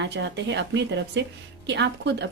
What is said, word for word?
चाहते हैं अपनी तरफ से कि आप खुद